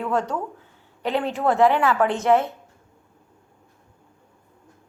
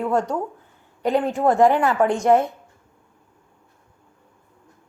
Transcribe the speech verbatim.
હતું એટલે મીઠું વધારે ના પડી જાય।